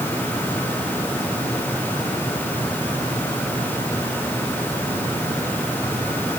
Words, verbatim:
(no speech)